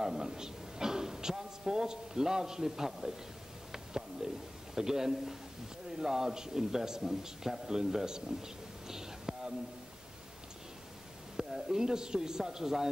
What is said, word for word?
environment. Transport, largely public funding. Again, very large investment, capital investment. Um, uh, industries such as I